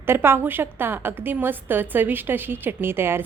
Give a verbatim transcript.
तर पाहू शकता अगदी मस्त चविष्ट अशी चटणी तयार